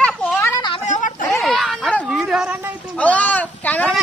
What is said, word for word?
video